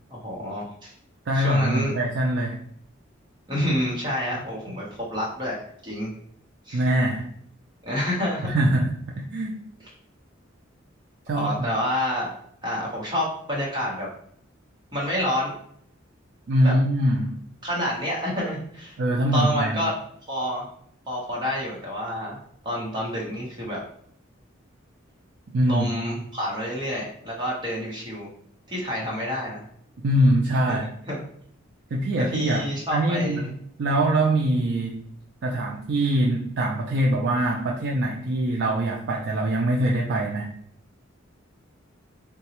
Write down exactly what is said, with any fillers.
โอ้โหได้ช่วงนั้น แบบมีแฟชั่นเลย อืมใช่ฮะโอ้ผมไปพบรักด้วยจริง แน่ ชอ๋ออบแต่ว่าอ่าผมชอบบรรยากาศแบบมันไม่ร้อนอืแบบมขนาดเนี้ย เออถ้า ตอเมืองไทยนกลางวันก็พอพอพอได้อยู่แต่ว่าตอนตอนดึกนี่คือแบบอืลมมผ่านมาเรื่อยๆแล้วก็เดินชิวๆที่ไทยทำไม่ได้นะ อืมใช่ แต่พี่แล้วพี่อะพี่อะอันนี้ชอบไปแล้วแล้วมีสถานที่ต่างประเทศแบบว่าประเทศไหนที่เราอยากไปแต่เรายังไม่เคยได้ไปไหม